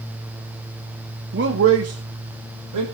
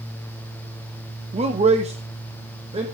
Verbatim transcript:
We'll race